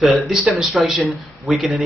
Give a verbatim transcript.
For this demonstration, we're going to